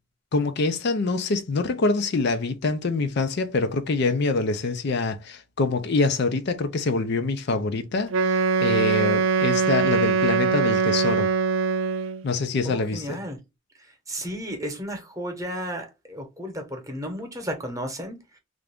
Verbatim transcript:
Como que esta no sé, no recuerdo si la vi tanto en mi infancia, pero creo que ya en mi adolescencia, como que, y hasta ahorita creo que se volvió mi favorita, eh, es la, la del Planeta del Tesoro. No sé si esa Oh, la viste. genial. Sí, es una joya eh, oculta porque no muchos la conocen